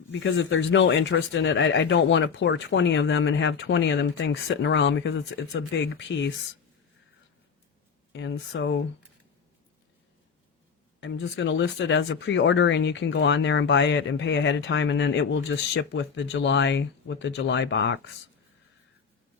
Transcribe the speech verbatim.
because if there's no interest in it, I, I don't want to pour twenty of them and have twenty of them things sitting around, because it's it's a big piece. And so I'm just going to list it as a pre-order, and you can go on there and buy it and pay ahead of time, and then it will just ship with the July with the July box.